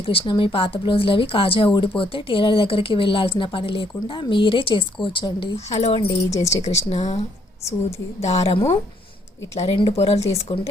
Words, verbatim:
కృష్ణ మీ పాత బ్లౌజులు అవి కాజా ఊడిపోతే టైలర్ దగ్గరికి వెళ్ళాల్సిన పని లేకుండా మీరే చేసుకోవచ్చు అండి. హలో అండి, జై శ్రీకృష్ణ. సూది దారము ఇట్లా రెండు పొరలు తీసుకుంటే